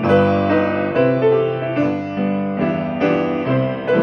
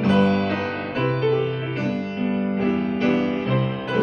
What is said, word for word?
(no speech)